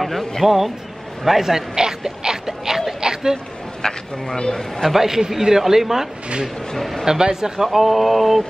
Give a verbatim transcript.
Want wij zijn echte, echte, echte, echte. Echte mannen. En wij geven iedereen alleen maar. En wij zeggen, oh,